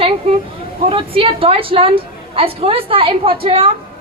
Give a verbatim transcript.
produziert Deutschland als größter Importeur